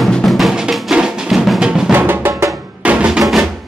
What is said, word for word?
(no speech)